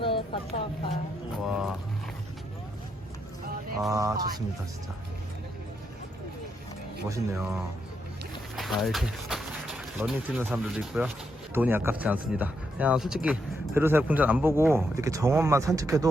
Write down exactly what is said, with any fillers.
와, 아 좋습니다 진짜 멋있네요. 아 이렇게 러닝 뛰는 사람들도 있고요. 돈이 아깝지 않습니다. 그냥 솔직히 베르사유 궁전 안 보고 이렇게 정원만 산책해도